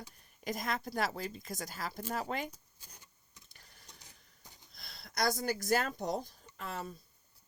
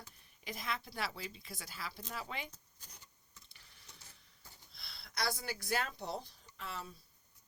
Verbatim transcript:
It happened that way because it happened that way. As an example, um,